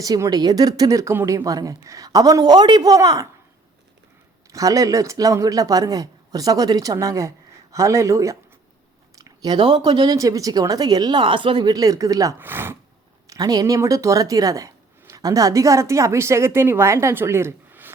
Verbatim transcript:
செய்ய எதிர்த்து நிற்க முடியும் பாருங்கள். அவன் ஓடி போவான். ஹல்லேலூயா. அவங்க வீட்டில் பாருங்கள், ஒரு சகோதரி சொன்னாங்க, ஹல்லேலூயா, ஏதோ கொஞ்சம் கொஞ்சம் செபிச்சிக்க, உனக்கு எல்லா ஆசீர்வாதம் வீட்டில் இருக்குதுல்ல, ஆனால் என்னையை மட்டும் துரத்திடாத, அந்த அதிகாரத்தையும் அபிஷேகத்தையும் நீ வேண்டான்னு சொல்லிடு.